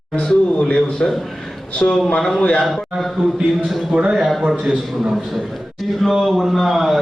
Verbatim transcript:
లేవు sir. So మనము ఏర్పాటు టూ టీమ్స్ కూడా ఏర్పాటు చేసుకున్నాం సార్. దీంట్లో ఉన్న